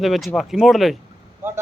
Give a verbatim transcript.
ਦੇ ਵਿੱਚ ਬਾਕੀ ਮੋੜ ਲਿਓ ਜੀ।